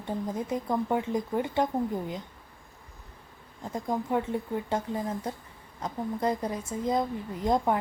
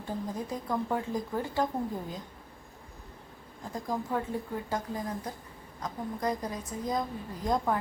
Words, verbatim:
बॉटलमध्ये ते comfort liquid टाकून घेऊया. आता कम्फर्ट लिक्विड टाकल्यानंतर आपण काय करायचं, या या पाणी